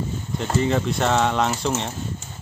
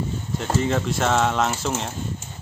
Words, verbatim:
jadi nggak bisa langsung ya.